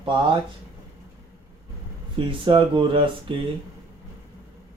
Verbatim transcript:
पाँच फिसागोरस के